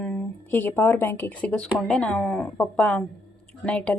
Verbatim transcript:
ಹೀಗೆ ಪವರ್ ಬ್ಯಾಂಕಿಗೆ ಸಿಗಿಸ್ಕೊಂಡೆ ನಾವು ಪಪ್ಪ ನೈಟಲ್ಲಿ